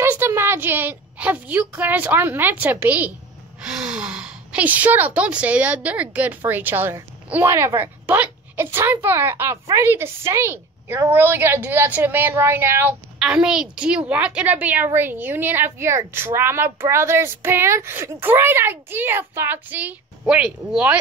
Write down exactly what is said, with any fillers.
Just imagine if you guys aren't meant to be. Hey, shut up. Don't say that. They're good for each other. Whatever. But it's time for uh, Freddy to sing. You're really going to do that to the man right now? I mean, do you want it to be a reunion of your Drama Brothers band? Great idea, Foxy. Wait, what?